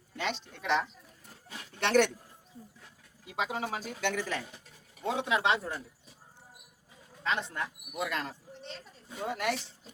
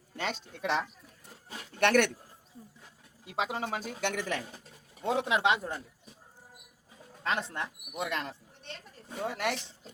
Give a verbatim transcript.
Next ఇక్కడ గంగిరెద్దు, ఈ పక్కన ఉన్న మనిషి గంగిరెద్దు లైన్ బోర్ వస్తున్నాడు, బాగా చూడండి, కానొస్తుందా? బోర్ కానొస్తుంది. So next